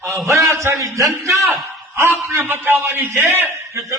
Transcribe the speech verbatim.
આ વરાછાની જનતા આપને બતાવવાની છે કે